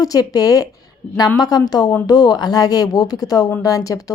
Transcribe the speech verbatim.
చెప్పే నమ్మకంతో ఉండు, అలాగే ఓపికతో ఉండు అని చెప్తూ